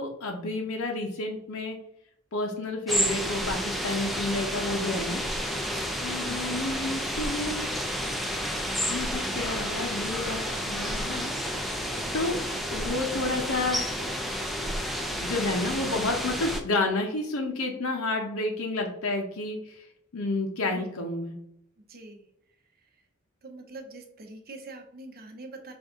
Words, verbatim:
तो अभी मेरा रिसेंट में पर्सनल फेवरेट वो पाकिस्तानी सिंगर का वो गाना तो वो थोड़ा-सा जो है ना वो बहुत मतलब गाना ही सुन के इतना हार्ट ब्रेकिंग लगता है कि उम, क्या ही कहूँ मैं। जी। तो मतलब जिस तरीके से आपने गाने बताए